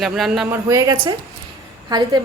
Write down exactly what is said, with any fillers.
রান্না আমার হয়ে গেছে। হাঁড়িতে